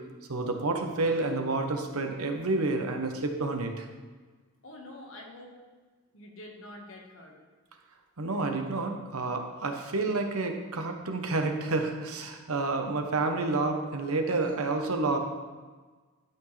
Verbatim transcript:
So the bottle fell and the water spread everywhere and I slipped on it. Oh no, I hope you did not get hurt. Uh, No, I did not. Uh, I feel like a cartoon character. uh, my family laughed and later I also laughed.